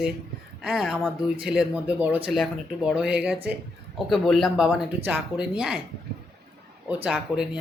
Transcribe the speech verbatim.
হ্যাঁ, আমার দুই ছেলের মধ্যে বড় ছেলে এখন একটু বড় হয়ে গেছে, ওকে বললাম বাবান একটু চা করে নিয়ে আয়, ও চা করে নিয়ে